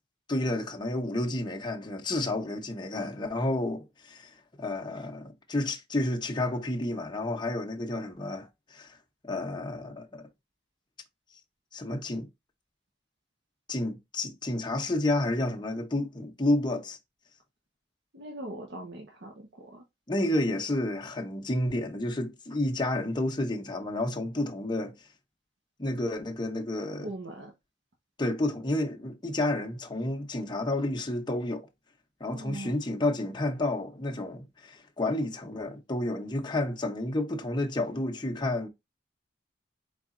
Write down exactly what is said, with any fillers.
堆了可能有五六季没看，真的至少五六季没看。然后呃，就是就是 Chicago P D 嘛，然后还有那个叫什么呃什么警警警警察世家还是叫什么来着 ？Blue Blue Bloods。那个我倒没看过。那个也是很经典的，就是一家人都是警察嘛，然后从不同的那个那个那个部门，对，不同，因为一家人从警察到律师都有，然后从巡警到警探到那种管理层的都有，你就看整一个不同的角度去看